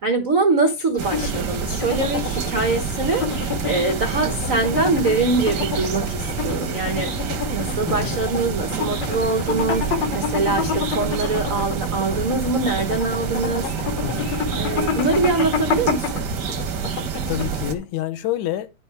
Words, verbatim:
Yani buna nasıl başladınız? Şöyle bir hikayesini e, daha senden derince bir duymak istiyorum. Yani nasıl başladınız, nasıl motive oldunuz? Mesela işte fonları aldınız mı, nereden aldınız? E, bunları bir anlatabilir misin? Tabii ki. Yani şöyle,